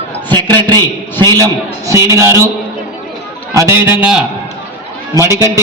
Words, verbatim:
secretary శైలం Srini గారు, అదేవిధంగా మడికంటి